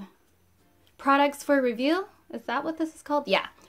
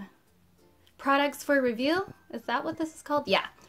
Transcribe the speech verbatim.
products for review. Is that what this is called? Yeah,